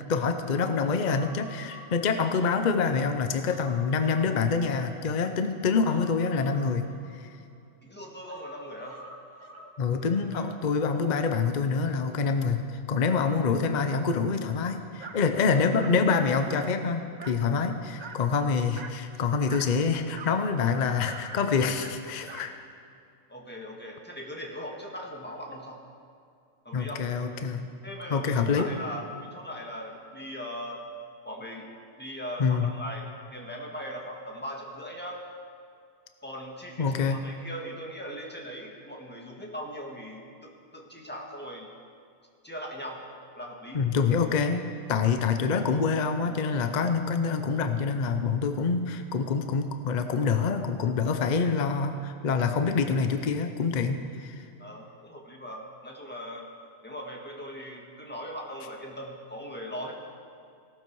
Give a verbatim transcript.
Tôi hỏi tụi nó cũng đồng ý là nên chắc nên chắc ông cứ báo với ba mẹ ông là sẽ có tầm năm năm đứa bạn tới nhà chơi á, tính tính lúc ông với tôi á là năm người. Ừ, tính ông, tôi với ông với ba đứa bạn của tôi nữa là ok năm người. Còn nếu mà ông muốn rủ thêm ai thì ông cứ rủ thoải mái. Ý là, ý là nếu nếu ba mẹ ông cho phép thì thoải mái. Còn không thì còn không thì tôi sẽ nói với bạn là có việc. Ok ok, thế để cứ để tôi hỏi trước đã rồi bảo bạn làm sao. Ok ok ok hợp lý. Mình chốt lại là đi uh, Quảng Bình đi uh, khoảng năm ngày, tiền vé máy bay là khoảng tầm ba triệu rưỡi nhá. Còn chi phí sinh hoạt này kia thì tôi nghĩ là lên trên đấy mọi người dùng hết bao nhiêu thì tự tự chi trả xong rồi chia lại nhau là hợp lý. Ừ, tôi nghĩ ok. Tại tại chỗ đó cũng quê ông á, cho nên là có có cũng rành, cho nên là bọn tôi cũng cũng cũng cũng gọi là cũng đỡ cũng cũng đỡ phải lo lo là không biết đi chỗ này chỗ kia, cũng tiện. À, cũng hợp lý. Và nói chung là nếu mà về quê tôi thì cứ nói với bạn ông là yên tâm, có người lo hết.